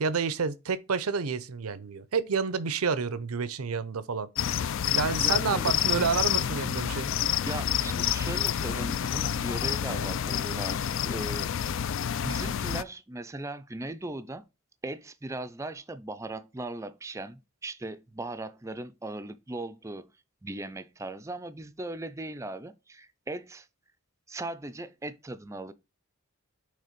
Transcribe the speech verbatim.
Ya da işte tek başına da yesim gelmiyor. Hep yanında bir şey arıyorum, güvecin yanında falan. Yani sen ne yaparsın? Öyle arar mısın yanında bir şey? Ya şöyle söyleyeyim. Bizim yöreyle alakalı var. Ee, bizimkiler mesela Güneydoğu'da et biraz daha işte baharatlarla pişen, işte baharatların ağırlıklı olduğu bir yemek tarzı, ama bizde öyle değil abi. Et sadece et tadını alıp